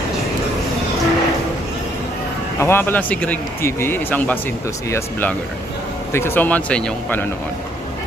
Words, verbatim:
Ako nga pala si Greg T V, isang bus enthusiast vlogger. Thank you so much sa inyong panonood.